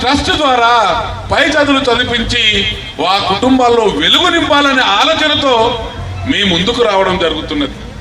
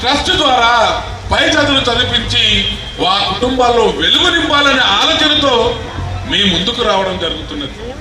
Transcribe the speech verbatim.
Trust ద్వారా పై చదువులు చదివించి ఆ కుటుంబాల్లో వెలుగు నింపాలనే ఆలోచనతో మీ ముందుకు రావడం జరుగుతున్నది.